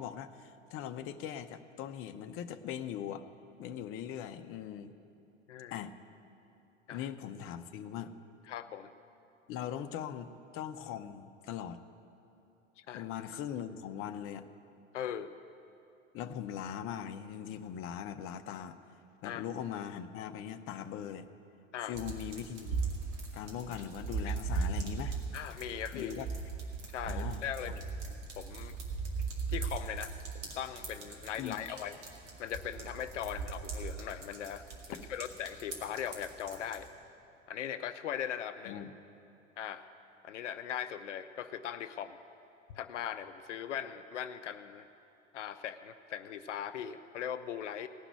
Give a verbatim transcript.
บอกนะถ้าเราไม่ได้แก้จากต้นเหตุมันก็จะเป็นอยู่อ่ะเป็นอยู่เรื่อยๆอืมอ่ะอันนี้ผมถามฟิลบ้างครับผมเราต้องจ้องจ้องคอมตลอดประมาณครึ่งหนึ่งของวันเลยอ่ะเออแล้วผมล้ามากจริงๆผมล้าแบบล้าตาแบบลุกออกมาหันหน้าไปเนี่ยตาเบลอเลยฟิลมีวิธีการป้องกันหรือว่าดูแลรักษาอะไรอย่างนี้ไหมอ่ามีครับพี่ใช่แรกเลยผมที่คอมเลยนะผมตั้งเป็นไนท์ไลท์เอาไว้มันจะเป็นทำให้จอเนี่ยมันออกเหลืองหน่อยมันจะมันช่วยลดแสงสีฟ้าที่ออกมาจากจอได้อันนี้เนี่ยก็ช่วยได้ในระดับหนึ่งอ่าอันนี้แหละง่ายสุดเลยก็คือตั้งที่คอมถัดมาเนี่ยผมซื้อแว่นแว่นกันอ่าแสงแสงสีฟ้าพี่เขาเรียกว่าบลูไลท์